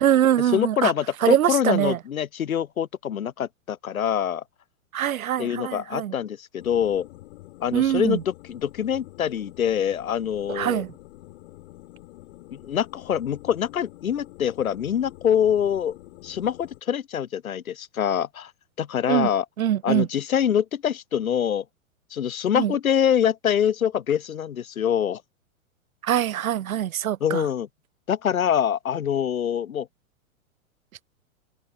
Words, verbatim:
うんうで、そのんうんうん。あ、頃はまだありまココロナのしたね。ね、治療法とかもなかったからはいはいっていうのはいはい。があったんですけど、あの、それのうん。ドキュドキュメンタリーで、あの、はい。なんかほら、向こう、なんか今ってほら、みんなこう、スマホで撮れちゃうじゃないですか。だかうん、ら、あの、うんうん。実際に乗ってた人の、そのスマホはい。でやった映像がベースなんですよ。はいはいはい、そうか。うん。だから、あの、もう